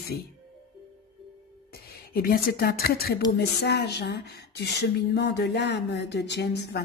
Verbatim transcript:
fait. Eh bien, c'est un très très beau message hein, du cheminement de l'âme de James Van